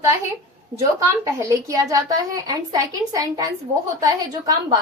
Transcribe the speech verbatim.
है जो काम पहले किया जाता है, एंड सेकंड सेंटेंस वो होता है जो काम बाद